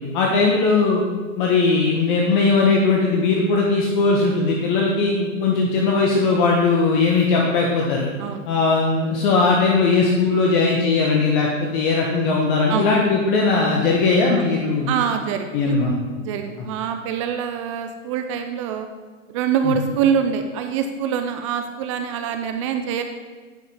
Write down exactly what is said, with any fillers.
ఆ టైంలో మరి నిర్ణయం అనేటువంటిది మీరు కూడా తీసుకోవాల్సుంటుంది. పిల్లలకి కొంచెం చిన్న వయసులో వాళ్ళు ఏమీ చెప్పలేకపోతారు. అవును. ఆహ్, సో, ఆ టైంలో ఏ స్కూల్‌లో జాయిన్ చేయాలని, లేకపోతే ఏ రకంగా ఉండాలని అవును. ఇలాంటివి ఎప్పుడైనా జరిగాయా? మీరు ఆ! మీ జరిగింది. అనుభవం? జరిగింది. ఆ! మా పిల్లల స్కూల్ టైమ్‌లో రెండు, మూడు హ్మ్. స్కూల్లుండేయి. ఆహ్, ఈ స్కూలోనా, ఆ స్కూలా అని అలా నిర్ణయం చేయ